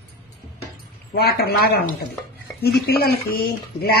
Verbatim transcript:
Water లాగా ఉంటుంది. ఇది పిల్లలకి గ్లాస్